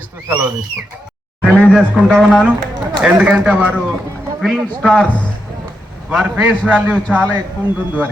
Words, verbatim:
తెలియజేసుకుంటా ఉన్నాను. ఎందుకంటే వారు ఫిల్మ్ స్టార్స్, వారి ఫేస్ వాల్యూ చాలా ఎక్కువ ఉంటుంది.